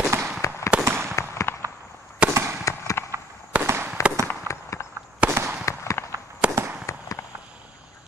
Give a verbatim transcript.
(no speech)